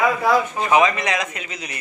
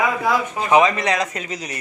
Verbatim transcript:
সবাই মিলে একটা সেলফি তুলি।